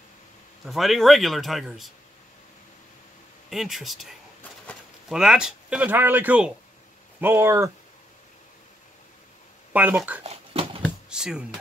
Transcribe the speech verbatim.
They're fighting regular tigers. Interesting. Well, that is entirely cool. More by the book soon.